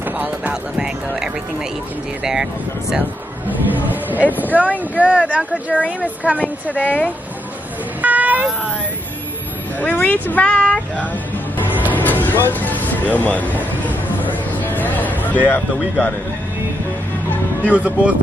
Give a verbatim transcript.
all about Lubango, everything that you can do there. So it's going good. Uncle Jareem is coming today. Hi. Hi. We reached back. Yeah. Yeah, man. Day after we got it. He was supposed to